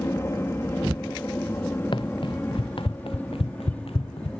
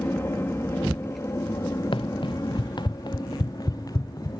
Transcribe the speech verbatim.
(no speech)